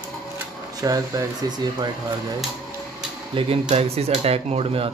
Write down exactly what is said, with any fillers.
शायद पैगसिस ये फाइट हार जाए, लेकिन पैगसिस अटैक मोड में आता